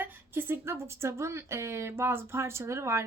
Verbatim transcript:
Kesinlikle bu kitabın e, bazı parçaları var.